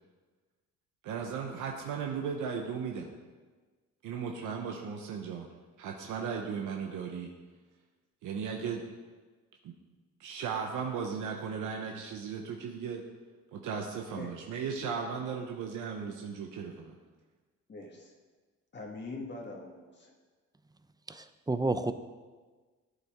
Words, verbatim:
به نظرم حتما امروز به رای دو میده. اینو مطمئن باش محسن جان، حتما رای دوی منو داری. یعنی اگه شهروند بازی نکنه رای نکشه زیر تو که دیگه متاسفم باش. من یه شهروند دارم تو بازی امیرحسین جوکر فقط. مرسی. امین بعد محسن. بابا خب